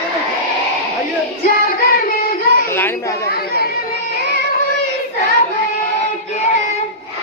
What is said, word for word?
Line में आ जाए।